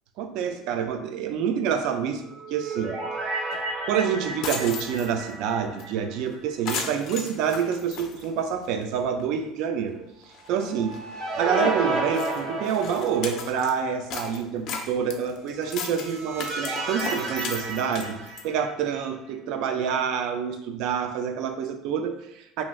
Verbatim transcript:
Acontece, cara. É muito engraçado isso, porque assim, quando a gente vive a rotina da cidade, o dia a dia, porque assim, a gente tá em duas cidades em que as pessoas costumam passar férias, Salvador e Rio de Janeiro. Então assim, a galera quando vem, porque é uma boa, é praia, sair o tempo todo, aquela coisa, a gente já vive uma rotina tão estressante da cidade, pegar trânsito, ter que trabalhar, ou estudar, fazer aquela coisa toda.